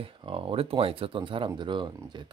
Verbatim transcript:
어, 오랫동안 있었던 사람들은 이제